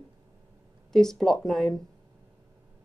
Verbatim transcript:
this block name.